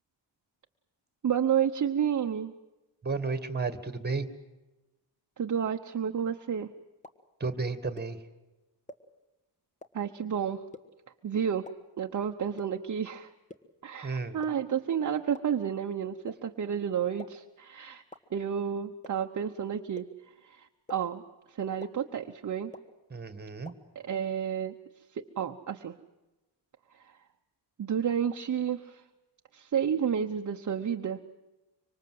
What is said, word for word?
Boa noite, Vini. Boa noite, Mari. Tudo bem? Tudo ótimo e com você? Tô bem também. Ai, que bom. Viu? Eu tava pensando aqui. Hum, Ai, tô sem nada pra fazer, né, menino? Sexta-feira de noite. Eu tava pensando aqui. Ó, cenário hipotético, hein? uhum, É. se- Ó, assim. Durante seis meses da sua vida,